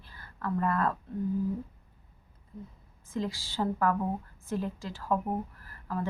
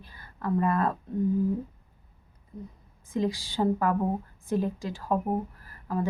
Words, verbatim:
আমরা সিলেকশন পাবো, সিলেক্টেড হব, আমাদের